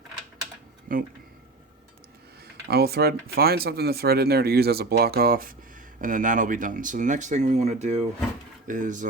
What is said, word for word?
Nope. I will thread, find something to thread in there to use as a block off, and then that'll be done. So the next thing we want to do is uh,